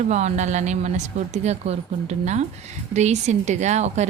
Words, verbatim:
బాగుండాలని మనస్ఫూర్తిగా కోరుకుంటున్నా. రీసెంట్గా ఒక